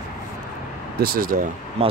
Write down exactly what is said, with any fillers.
This is the